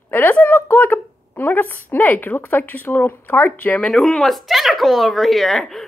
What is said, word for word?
It doesn't look like a like a snake. It looks like just a little heart gem and almost tentacle over here.